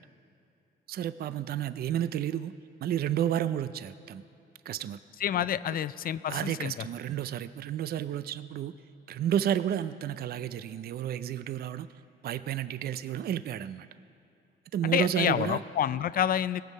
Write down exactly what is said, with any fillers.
సరే పాపం తను అది ఏమైందో తెలీదు. మళ్ళీ రెండో వారం గూడా వచ్చారు తను కస్టమర్. సేమ్ అదే, అదే సేమ్ పర్సన్, అదే సేమ్ కస్టమర్ పర్సన్. రెండోసారి. రెండోసారి గూడా వచ్చినప్పుడు, రెండోసారి గూడా తనకలాగే జరిగింది. ఎవరో ఎగ్జిక్యూటివ్ రావడం, పైపైన డీటెయిల్స్ ఇవ్వడం, ఎళ్ళిపోయాడన్నమాట. అయితే అంటే మూడోసారి గూడా ఎవరో కొనరు కదా! ఎందుకు